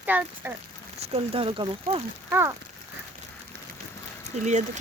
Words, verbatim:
Skål, taruh ka mo pa. Ha. Iliad